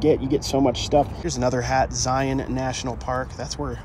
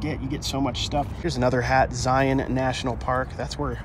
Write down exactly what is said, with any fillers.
get. You get so much stuff. Here's another hat, Zion National Park. That's where